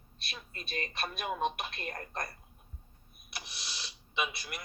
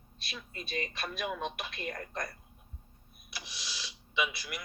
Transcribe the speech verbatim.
심, 이제 감정은 어떻게 해야 할까요? 일단 주민